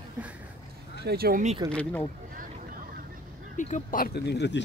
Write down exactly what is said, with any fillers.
Și aici e o mică grădină, o mică parte din grădină.